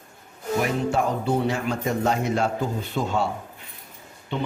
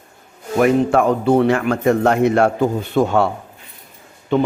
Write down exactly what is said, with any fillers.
wa in ta'uddu ni'matallahi la tuhsuha.